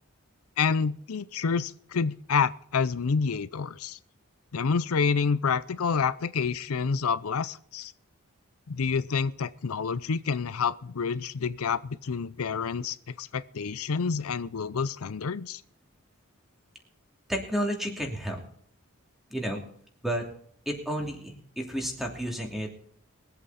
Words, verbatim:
And teachers could act as mediators, demonstrating practical applications of lessons. Do you think technology can help bridge the gap between parents' expectations and global standards? Technology can help, you know, but it only if we stop using it